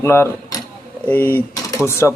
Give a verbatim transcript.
আপনার এই খুচরা